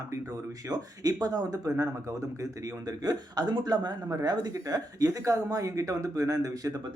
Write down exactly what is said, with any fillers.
அப்படின்ற ஒரு விஷயம் இப்பதான் வந்து இப்போ என்ன நம்ம கௌதமுக்கு தெரிய வந்திருக்கு. அது மட்டும் இல்லாம நம்ம ரேவதி கிட்ட எதுக்காகமா என்கிட்ட வந்து இப்போ என்ன இந்த விஷயத்தை பத்தி